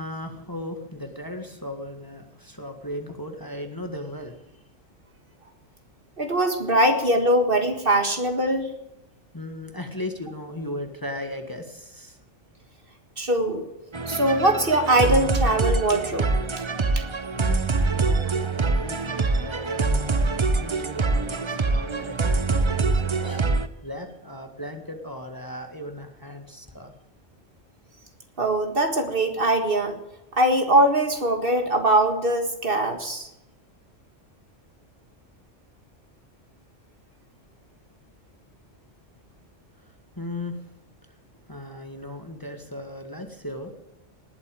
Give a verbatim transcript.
Uh, oh, the traders saw in a stock raincoat. I know them well. It was bright yellow, very fashionable. Mm, at least you know you will try, I guess. True. So, what's your ideal travel wardrobe? Mm, usually always uh, like a traditional lap, a blanket, or uh, even a hand scarf. Oh, that's a great idea. I always forget about the scarves. Hmm. Uh, you know, that's a lifesaver.